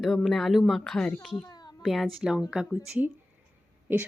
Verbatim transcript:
মানে আলু মাখা আর কি, পেঁয়াজ লঙ্কা কুচি